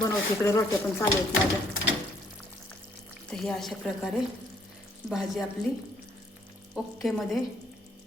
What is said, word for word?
बनवते. इकडे रोट्या पण चालू आहेत माझ्या. तर ही अशा प्रकारे भाजी आपली ओकेमध्ये